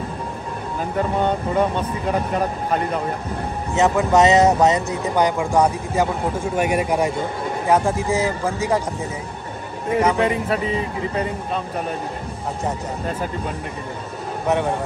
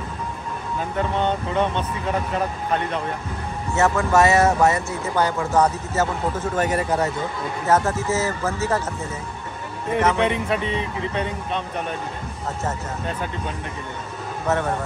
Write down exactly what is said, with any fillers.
नंतर मग थोडं मस्ती करत करत खाली जाऊया. हे आपण बाया बायांच्या इथे पाया पडतो. आधी तिथे आपण फोटोशूट वगैरे करायचो, ते आता तिथे बंदी का घातलेली आहे? ते रिपेअरिंगसाठी रिपेअरिंग काम चालू आहे तिथे. अच्छा अच्छा, त्यासाठी बंद केलेलं आहे. बरोबर.